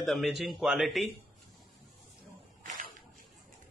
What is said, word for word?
amazing quality.